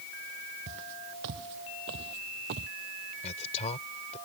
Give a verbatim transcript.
At the top,